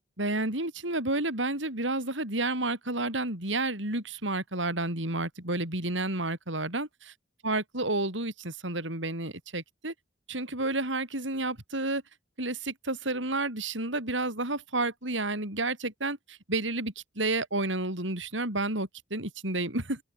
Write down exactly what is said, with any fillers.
Beğendiğim için ve, böyle, bence biraz daha diğer markalardan, diğer lüks markalardan diyeyim artık, böyle, bilinen markalardan farklı olduğu için sanırım beni çekti. Çünkü, böyle, herkesin yaptığı klasik tasarımlar dışında biraz daha farklı, yani, gerçekten belirli bir kitleye oynanıldığını düşünüyorum. Ben de o kitlenin içindeyim.